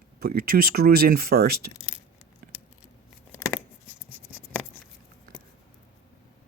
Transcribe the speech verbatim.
Put your two screws in first.